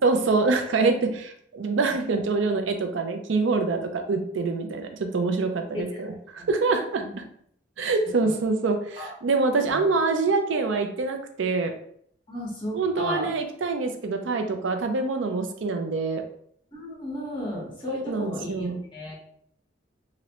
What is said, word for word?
そうそう、なんか絵って、バービーの頂上の絵とかね、キーホルダーとか売ってるみたいな、ちょっと面白かったですけど。そうそうそう。でも私、あんまアジア圏は行ってなくて、あ、そっ本当はね、か。行きたいんですけど、タイとか食べ物も好きなんで、うんうん。そういうとこそうなんでもいいよすよ。ね。